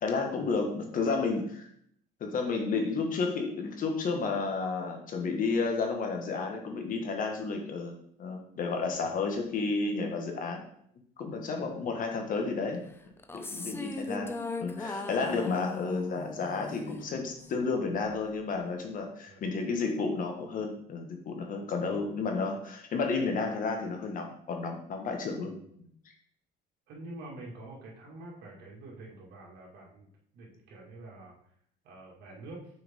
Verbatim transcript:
Thái Lan cũng được. Thực ra mình thực ra mình định lúc trước ý, lúc trước mà chuẩn bị đi ờ, ra nước ngoài làm dự án ấy, cũng định đi Thái Lan du lịch ở để gọi là xả hơi trước khi nhảy vào dự án. Cũng là chắc là cũng một hai tháng tới gì đấy. I'll Định định đi see Thái the Lan. Ừ. dark Thái Lan được mà ở giá giá thì cũng clouds. xếp tương đương Việt Nam thôi, nhưng mà nói chung là mình thấy cái dịch vụ nó cũng hơn, ừ, dịch vụ nó hơn còn đâu, nhưng mà nó nếu mà đi Việt Nam Thái Lan thì nó hơi nóng, còn nóng nóng vài triệu luôn. Ơ, nhưng mà mình có một cái thắc mắc về cái dự định của bạn là bạn định kiểu như là ờ, về nước